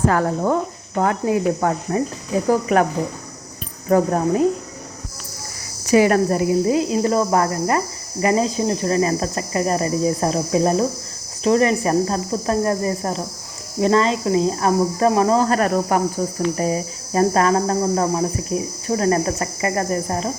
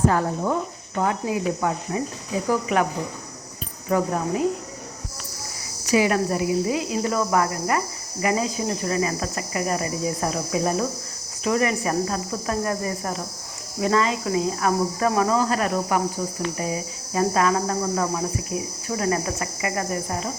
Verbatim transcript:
కళాశాలలో botany department echo club ప్రోగ్రామ్ని చేయడం జరిగింది. ఇందులో భాగంగా గణేషుని చూడండి ఎంత చక్కగా రెడీ చేశారో పిల్లలు, స్టూడెంట్స్ ఎంత అద్భుతంగా చేశారో. వినాయకుని ఆ ముగ్ధ మనోహర రూపం చూస్తుంటే ఎంత ఆనందంగా ఉందో మనసుకి. చూడండి ఎంత చక్కగా చేశారో.